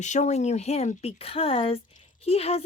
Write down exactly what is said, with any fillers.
showing you him because he has